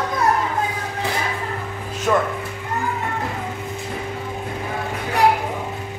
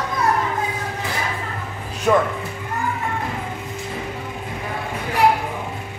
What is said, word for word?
Sure.